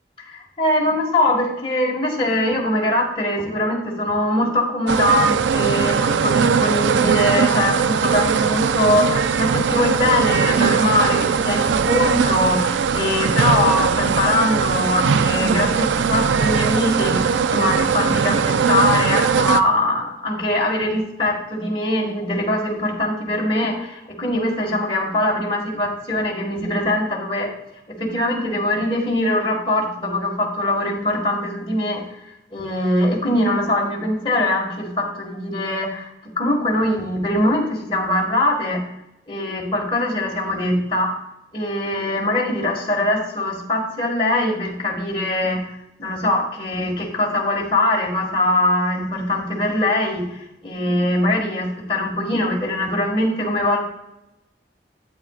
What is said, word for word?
Eh, non lo so, perché invece io come carattere sicuramente sono molto accomodante, molto disponibile, cioè appunto capito molto, cioè se ti vuoi bene, normale, ti tieni conto, e però sto imparando anche grazie a tutto anche ai miei amici, insomma, che farmi rispettare, ecco, a anche avere rispetto di me, di- delle cose importanti per me, e quindi questa diciamo che è un po' la prima situazione che mi si presenta dove effettivamente devo ridefinire un rapporto dopo che ho fatto un lavoro importante su di me e, e quindi non lo so, il mio pensiero è anche il fatto di dire che comunque noi per il momento ci siamo guardate e qualcosa ce la siamo detta e magari di lasciare adesso spazio a lei per capire, non lo so, che, che cosa vuole fare, cosa è importante per lei e magari aspettare un pochino, vedere naturalmente come evolve